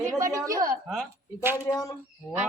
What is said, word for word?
ઈ પડી ગયો હા ઈ કાજ રહેવાનું